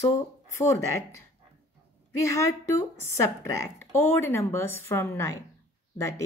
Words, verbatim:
So for that, we had to subtract odd numbers from nine. That